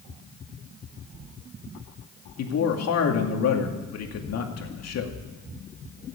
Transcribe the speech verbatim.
He bore hard on the rudder, but he could not turn the ship.